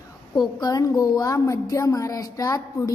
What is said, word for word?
कोकण, गोवा, मध्य महाराष्ट्रात पुढील